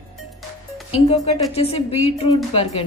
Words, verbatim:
ఇంకొకటి వచ్చేసి beetroot burger.